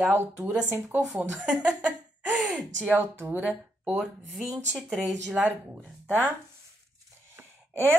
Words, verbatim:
A altura, sempre confundo, de altura por vinte e três de largura, tá?